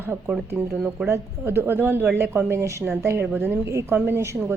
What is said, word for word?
ಹಾಕ್ಕೊಂಡು ತಿಂದ್ರೂ ಕೂಡ ಅದು ಅದು ಒಂದು ಒಳ್ಳೆ ಕಾಂಬಿನೇಷನ್ ಅಂತ ಹೇಳ್ಬೋದು. ನಿಮಗೆ ಈ ಕಾಂಬಿನೇಷನ್